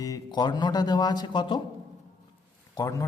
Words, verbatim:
কর্ণটা দেওয়া আছে কত, কর্ণ